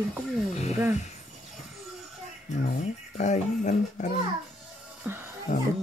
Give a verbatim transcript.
Kok murah? No, kain kan. Harus.